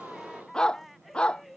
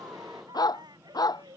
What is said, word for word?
(no speech)